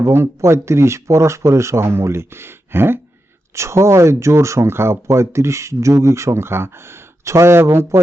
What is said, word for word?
এবং পঁয়ত্রিশ পরস্পরের সহমৌলিক। হ্যাঁ, ছয় জোড় সংখ্যা, পঁয়ত্রিশ যৌগিক সংখ্যা, ছয় এবং